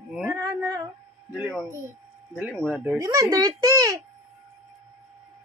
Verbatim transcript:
Hmm? Ano? Dili mo. Dili mo na dirty. Di man dirty.